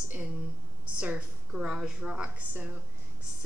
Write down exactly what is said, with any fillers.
in surf garage rock. So